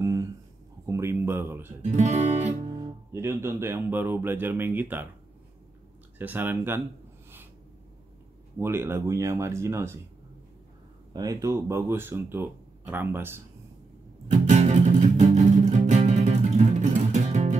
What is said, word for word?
hukum rimba kalau saya. Jadi untuk untuk yang baru belajar main gitar, saya sarankan ngulik lagunya Marginal sih, karena itu bagus untuk rambas.